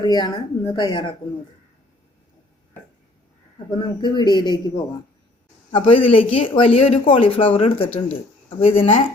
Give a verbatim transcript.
കറിയാണ് ഇന്ന് തയ്യാറാക്കുന്നത്. അപ്പോൾ നമുക്ക് വീഡിയോയിലേക്ക് പോകാം. അപ്പോൾ ഇതിലേക്ക് വലിയൊരു കോളിഫ്ലവർ എടുത്തിട്ടുണ്ട്. അപ്പോൾ ഇതിനെ